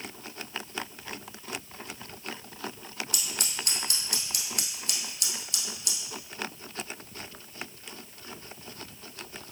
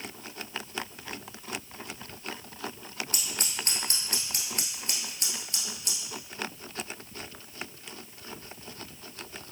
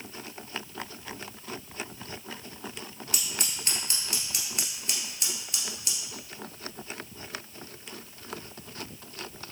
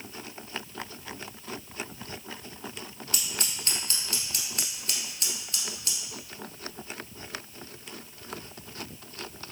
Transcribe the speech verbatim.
(no speech)